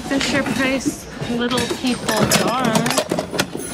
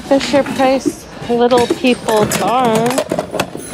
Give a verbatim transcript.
Fisher Price Little People Barn.